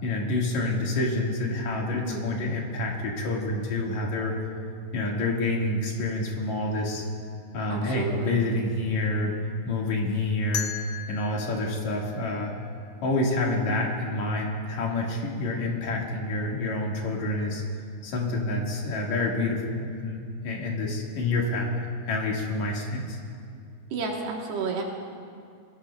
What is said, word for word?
you know, do certain decisions and how that it's going to impact your children too, how they're, you know, they're gaining experience from all this, um, so visiting here, moving here, and all this other stuff. Uh, always having that in mind, how much you're impacting your your own children is something that's uh, very beautiful in, in this in your family, at least from my stance. Yes, absolutely.